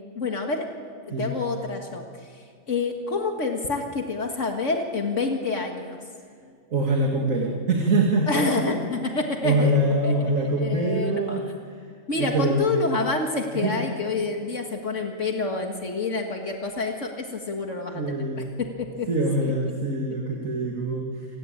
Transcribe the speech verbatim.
Bueno, a ver, te hago Ujú. otra yo. Eh, ¿cómo pensás que te vas a ver en veinte años? Ojalá con pelo. Ojalá, ojalá con pelo. No. Mira, con todos los Este, avances que hay, que hoy en día se ponen pelo enseguida en cualquier cosa, eso, eso seguro lo vas a tener. sí, sí, ojalá, sí, lo que te digo.